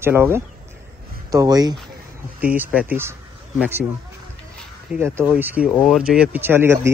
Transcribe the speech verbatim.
चलाओगे तो वही तीस पैंतीस मैक्सिमम, ठीक है। तो इसकी और जो ये पीछे वाली गद्दी